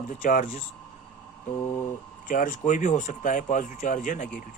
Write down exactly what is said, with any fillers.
The charges. तो charge कोई भी हो सकता है, पॉजिटिव चार्ज या नेगेटिव